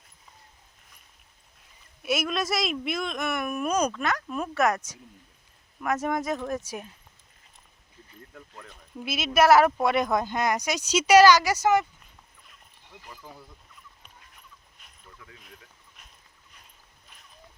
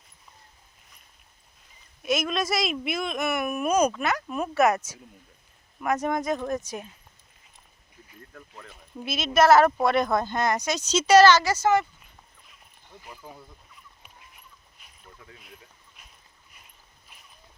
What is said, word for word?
এইগুলো সেই বিউ মুগ না মুগ গাছ মাঝে মাঝে হয়েছে। বিড়ির ডাল আরো পরে হয়, হ্যাঁ সেই শীতের আগের সময়।